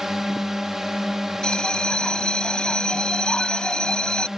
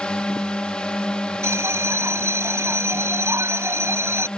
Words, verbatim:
(no speech)